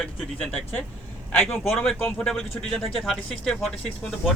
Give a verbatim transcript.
কিছু ডিজাইন থাকছে, একদম গরমে কমফোর্টেবল কিছু ডিজাইন থাকছে। থার্টি সিক্স থেকে ফর্টি সিক্স পর্যন্ত